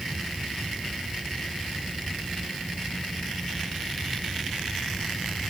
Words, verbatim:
(no speech)